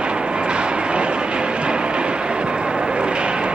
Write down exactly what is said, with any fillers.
(no speech)